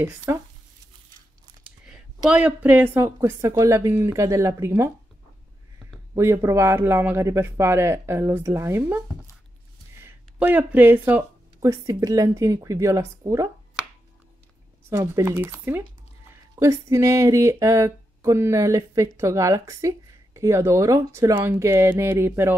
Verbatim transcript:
stessa. Poi ho preso questa colla vinilica della Primo, voglio provarla magari per fare eh, lo slime. Poi ho preso questi brillantini qui viola scuro, sono bellissimi, questi neri eh, con l'effetto Galaxy che io adoro, ce l'ho anche neri però